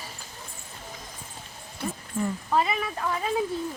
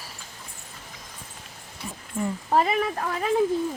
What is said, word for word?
ഒരെണ്ണം ഒരെണ്ണം ചെയ്യും.